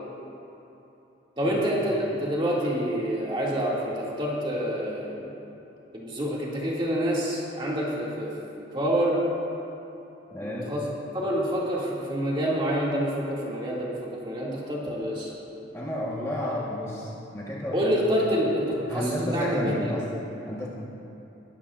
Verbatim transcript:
طب انت انت انت دلوقتي عايز اعرف انت اخترت آه، بذوقك انت كده كده ناس عندك في في في باور ايه. متخصص، طبعا بتفكر في في مجال معين، ده بيفكر في مجال، ده بيفكر في مجال، انت اخترت ولا لسه؟ انا والله ع- بص انا كده كده قول لي اخترت اخترت ال- التخصص هندسه بتاعك المهني سكنيه. اصلا. هندسه